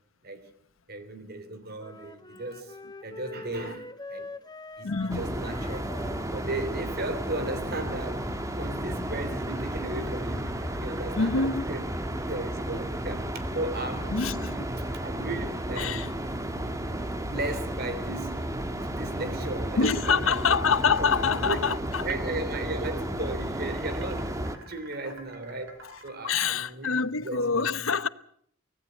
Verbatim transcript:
Like there, maybe there is no God. They, they just they're just there. Like it's, it's just natural. But they, they fail to understand that once this breath is being taken away from you, you understand that Mm-hmm. there, there is God. Yeah. So um really um blessed by this this lecture. Like like I, I, I am a tutor. You, you are not teaching me right now, right? So um, I'm really Uh, blessed Biko. by this.